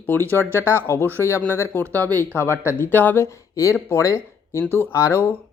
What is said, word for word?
পরিচর্যাটা অবশ্যই আপনাদের করতে হবে, এই খাবারটা দিতে হবে। এরপরে কিন্তু আরও